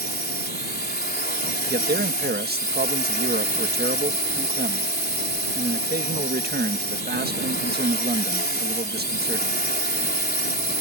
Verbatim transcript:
Yet there in Paris, the problems of Europe were terrible and clamant, and an occasional return to the fast unconsuming London a little disconcerting.